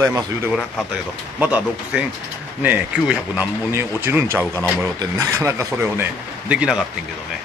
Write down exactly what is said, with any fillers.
ございます言うてくれはったけど、またろくせんきゅうひゃくなんぼに落ちるんちゃうかな思いよって、なかなかそれをねできなかったんけどね。